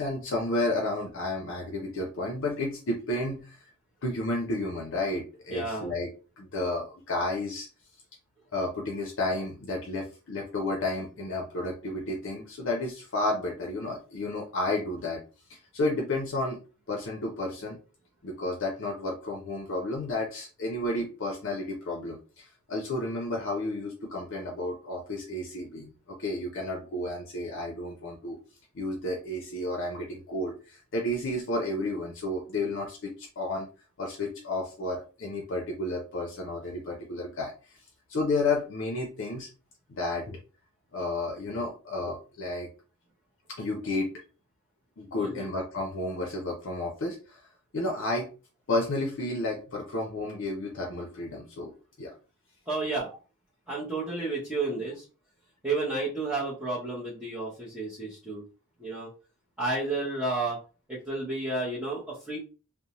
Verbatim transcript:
And somewhere around I am agree with your point, but it's depend to human to human, right? If Yeah, like the guys uh, putting his time, that left leftover time in a productivity thing, so that is far better, you know you know I do that. So it depends on person to person, because that not work from home problem, that's anybody personality problem. Also remember how you used to complain about office AC being okay, you cannot go and say I don't want to use the AC or I'm getting cold. That AC is for everyone, so they will not switch on or switch off for any particular person or any particular guy. So there are many things that uh, you know uh, like you get good in work from home versus work from office. you know I personally feel like work from home gave you thermal freedom, so yeah. oh yeah, I'm totally with you in this. Even I do have a problem with the office A Cs too. You know, either uh, it will be uh, you know a free